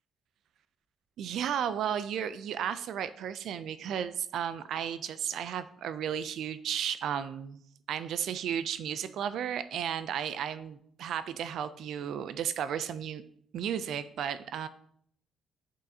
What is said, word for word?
Yeah, well, you're you asked the right person because um I just I have a really huge um I'm just a huge music lover and I I'm happy to help you discover some new music, but um